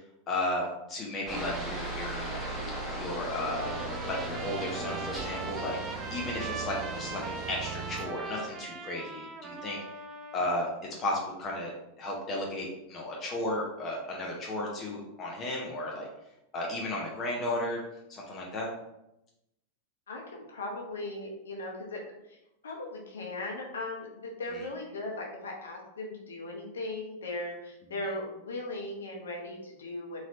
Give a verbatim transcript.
uh, to maybe like your your your uh like your older son, for example, like even if it's like just like an extra chore, nothing too crazy. Do you think uh it's possible to kind of help delegate, you know, a chore, uh, another chore or two on him, or like uh, even on the granddaughter, something like that? I can probably, you know, because it probably can. Um, th- they're Hmm. really good. Like if I ask them to do anything, they're they're willing and ready to do what